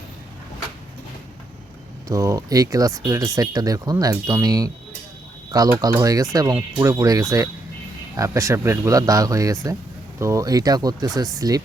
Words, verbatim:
তো এই ক্লাচ প্লেটের সাইডটা দেখুন একদমই কালো কালো হয়ে গেছে এবং পুড়ে পুড়ে গেছে প্রেসার প্লেটগুলো, দাগ হয়ে গেছে। তো এইটা করতেছে স্লিপ।